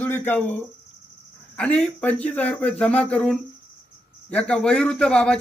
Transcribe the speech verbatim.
विकावं आणि पंचवीस हजार रुपये जमा करून एका वयोवृद्ध बाबाच्या